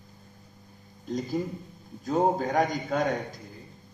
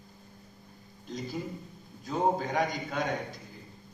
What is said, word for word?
लेकिन जो बेहरा जी कह रहे थे